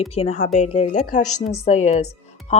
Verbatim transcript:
Yepyeni haberleriyle karşınızdayız.